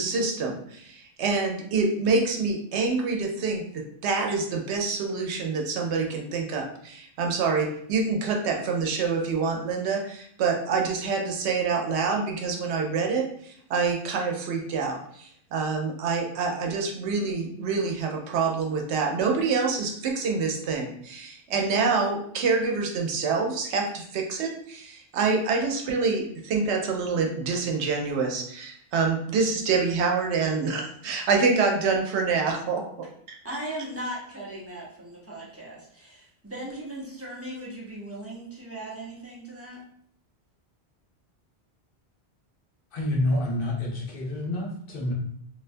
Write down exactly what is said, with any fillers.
system. And it makes me angry to think that that is the best solution that somebody can think of. I'm sorry, you can cut that from the show if you want, Linda, but I just had to say it out loud because when I read it, I kind of freaked out. Um, I, I, I just really, really have a problem with that. Nobody else is fixing this thing. And now caregivers themselves have to fix it. I, I just really think that's a little disingenuous. Um, this is Debbie Howard, and I think I'm done for now. I am not cutting that from the podcast. Benjamin Sturmey, would you be willing to add anything to that? I, you know, I'm not educated enough to